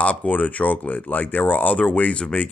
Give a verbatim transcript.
popcorn or chocolate. Like, there are other ways of making